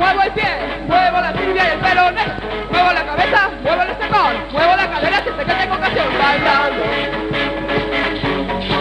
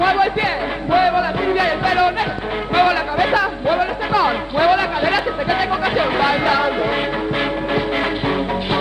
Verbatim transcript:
Muevo el pie, muevo la tibia y el peroné. Muevo la cabeza, muevo el esternón. Muevo la cadera, si sé que tengo ocasión bailando.